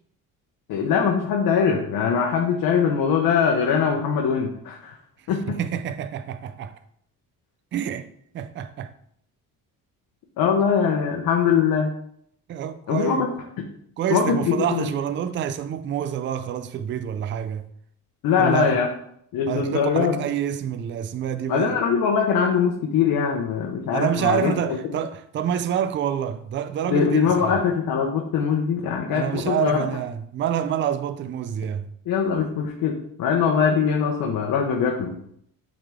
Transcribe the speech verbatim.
لا مفيش حد عرف، يعني ما حدش عرف الموضوع ده غير انا ومحمد وانت. اه والله يعني الحمد لله. آه، وفي كويس. مواقف كويس انك ما مواقف فضحتش، كتير. ولا انا قلت هيسموك موزة بقى خلاص في البيت ولا حاجة. لا لا ولا يا مش هيطلقوا عليك الدرجات. اي اسم من الاسماء دي بعدين بقى. الراجل والله كان عنده موس كتير يعني، مش انا عارف مش هو عارف انت. ايه. طب, طب ما يسمع لك والله، ده, ده راجل دماغه بينزل. قفشت على ظبط الموس دي، يعني انا كانت مش فرصه عارف انا صغيره. يعني مالها مالها ظبط الموز دي يعني. يلا مش مشكله، مع انه والله تيجي هنا اصلا ما الراجل بياكله.